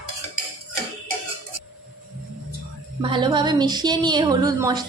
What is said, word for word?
ভালোভাবে মিশিয়ে নিয়ে হলুদ মশলা